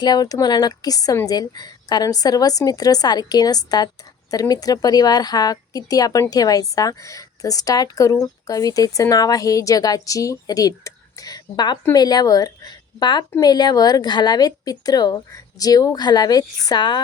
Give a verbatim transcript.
ऐकल्यावर तुम्हाला नक्कीच समजेल, कारण सर्वच मित्र सारखे नसतात. तर मित्रपरिवार हा किती आपण ठेवायचा. तर स्टार्ट करू. कवितेचं नाव आहे जगाची रीत. बाप मेल्यावर बाप मेल्यावर घालावेत पित्र, जेऊ घालावेत सा